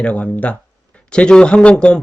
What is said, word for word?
이라고 합니다. 제주항공권